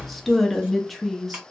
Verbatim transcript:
stood amid trees,